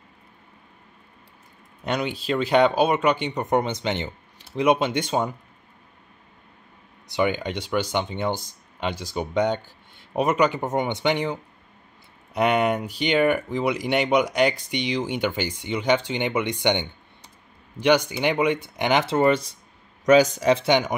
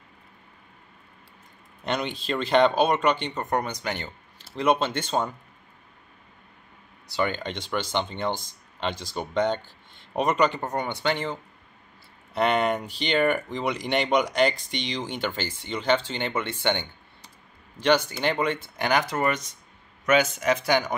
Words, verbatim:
And we, here we have overclocking performance menu. We'll open this one. Sorry, I just pressed something else. I'll just go back. Overclocking performance menu. And here we will enable X T U interface. You'll have to enable this setting. Just enable it, and afterwards press F ten on